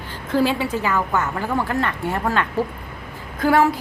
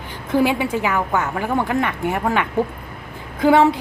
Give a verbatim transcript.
คือเม็ดมันจะยาวกว่ามันแล้วก็มันก็หนักไงครับพอหนักปุ๊บคือแม่อ้อม